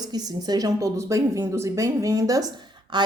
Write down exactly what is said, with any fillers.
que sim, sejam todos bem-vindos e bem-vindas a